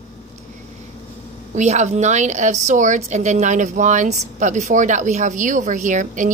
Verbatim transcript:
We have Nine of Swords and then Nine of Wands, but before that we have you over here, and